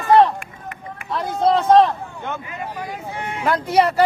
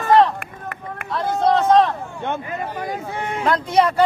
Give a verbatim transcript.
Hari Selasa nanti akan